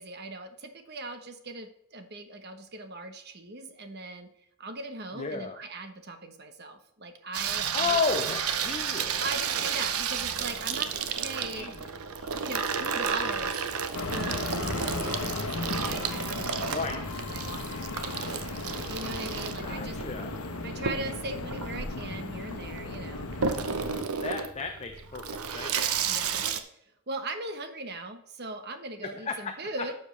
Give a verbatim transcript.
I know. Typically, I'll just get a a big like, I'll just get a large cheese, and then I'll get it home, and then Yeah. I add the toppings myself. Like, I Oh, that's good. I just do that because it's like, I'm not gonna pay, you know, two dollars for something that I have to cook Right. every month. You know what I mean? Like, I just Yeah. I try to save money where I can here and there, you know? That that makes perfect sense. Yeah. Well, I'm really hungry now, so I'm gonna go eat some food.